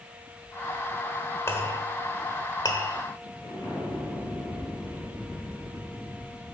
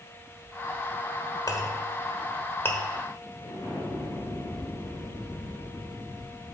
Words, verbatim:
(no speech)